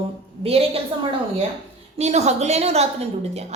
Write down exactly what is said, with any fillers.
ಬೇರೆ ಕೆಲಸ ಮಾಡೋನಿಗೆ ನೀನು ಹಗಲೇನೋ ರಾತ್ರಿ ದುಡಿತೀಯ.